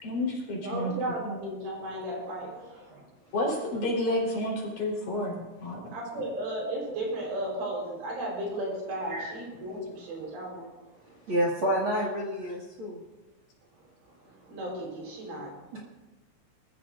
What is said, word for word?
Let me switch Oh, one. y'all gonna need to jump. I ain't got a fight. What's the big legs one, two, three, four? I put uh, it's different uh poses. I got big legs five. She doing some shit with y'all. Yeah, Fly Night really is too. No, Kiki, she not.